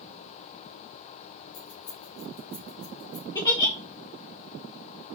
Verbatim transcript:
(no speech)